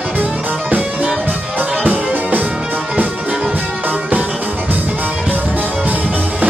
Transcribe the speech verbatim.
(no speech)